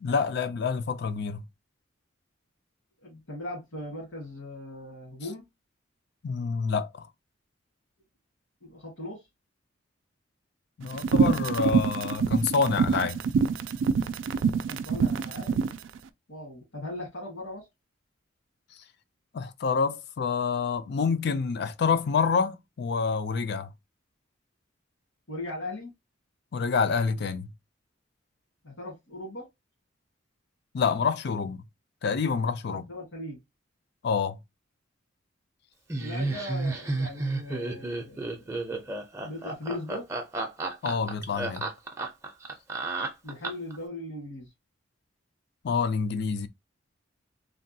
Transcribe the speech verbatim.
لا، لعب الاهلي فتره كبيره. كان بيلعب في مركز آه، هجوم. مم، لا. خط نص. يعتبر آه، كان صانع العاب. كان صانع العاب. واو، طب هل احترف بره مصر؟ احترف، آه، ممكن احترف مره و- ورجع. ورجع الاهلي؟ ورجع الاهلي تاني. احترف في اوروبا؟ لا، ما راحش اوروبا. تقريبا ما راحش اوروبا. دول الخليج؟ اه. اللاعب ده يعني بيطلع في بين سبورت؟ اه، بيطلع البين. بيحلل الدوري الانجليزي؟ اه، الانجليزي.